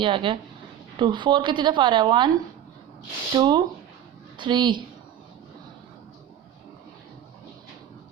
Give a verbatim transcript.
ये आ गया to. Four कितनी दफ़ा आ रहा है, वन टू थ्री,